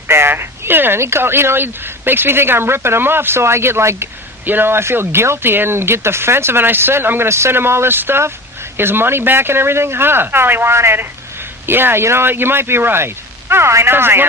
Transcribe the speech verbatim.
there. Yeah, and he call, you know, he makes me think I'm ripping him off, so I get like, you know, I feel guilty and get defensive, and I send, I'm going to send him all this stuff, his money back and everything, huh? That's all he wanted. Yeah, you know, you might be right. Oh, I know I am.